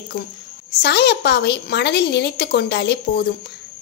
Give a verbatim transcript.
சாயப்பாவை மனதில் நினைத்து கொண்டாலே போதும்,